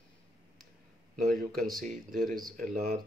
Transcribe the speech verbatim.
Now you can see there is a large